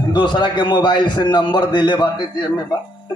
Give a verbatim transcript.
दूसरा के मोबाइल से नंबर दिले बाटे जेब में बा।